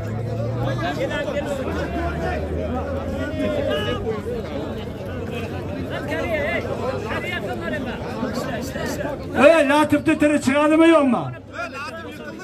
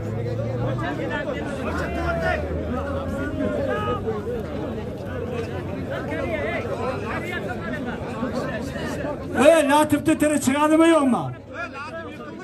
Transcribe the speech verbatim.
Evet, Latif Tetere çıkardı mı yok mu?